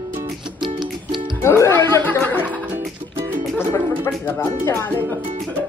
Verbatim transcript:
Cepat cepat cepat, nggak baca.